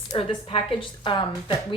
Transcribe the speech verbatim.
or this package um, that we